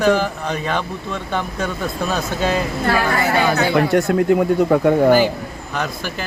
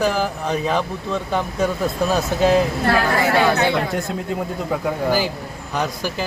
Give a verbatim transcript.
आता या बूथवर काम करत असताना असं काय पंचायत समितीमध्ये तो प्रकार नाही फारसं काय